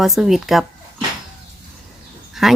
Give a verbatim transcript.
พอสวิตกับหา